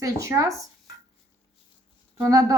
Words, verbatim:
цей час, то треба